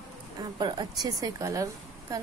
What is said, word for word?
यहाँ पर अच्छे से कलर